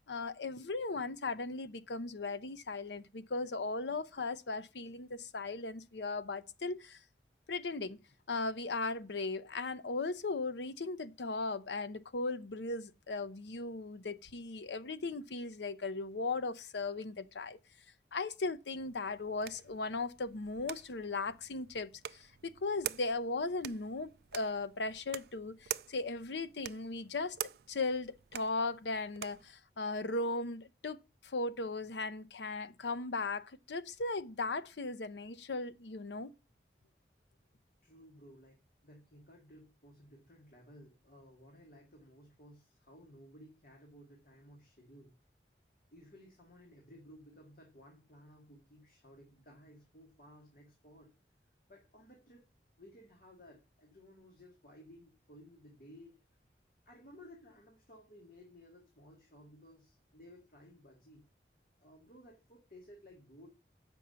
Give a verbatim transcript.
Uh, everyone suddenly becomes very silent because all of us were feeling the silence we are but still pretending uh, we are brave, and also reaching the top and cold breeze, uh, view the tea, everything feels like a reward of serving the tribe. I still think that was one of the most relaxing trips because there was a no uh, pressure to say everything. We just chilled, talked, and uh, uh, roamed, took photos, and can come back. Trips like that feels a natural, you know. True, bro. Like the Kinka trip was a different level. Uh, what I liked the most was how nobody cared about the time or schedule. Usually, someone in every group becomes that one planner who keeps shouting, "Guys, move fast, next spot." But on the trip, we didn't have that. Everyone was just vibing, flowing with the day. I remember that random stop we made near that small shop because they were frying bhaji. Uh, bro, that food tasted like good.